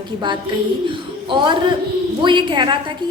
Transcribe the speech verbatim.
की बात कही और वो ये कह रहा था कि